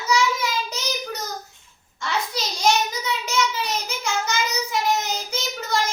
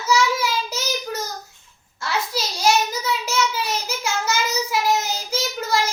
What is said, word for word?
అంటే ఇప్పుడు ఆస్ట్రేలియా, ఎందుకంటే అక్కడ అయితే కంగారూస్ అనేవి అయితే ఇప్పుడు వాళ్ళ